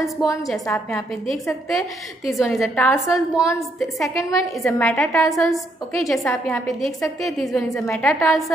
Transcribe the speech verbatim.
bond, जैसा आप यहाँ पे देख सकते हैं. This one is a tarsal bonds. The second one is a metatarsals. Okay, जैसा आप यहाँ पे देख सकते हैं. This one is a metatarsal.